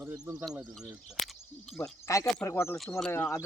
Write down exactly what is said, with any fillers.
एकदम चांगला आहे. बरं, काय काय फरक वाटला तुम्हाला?